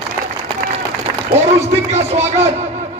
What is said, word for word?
और उस दिन का स्वागत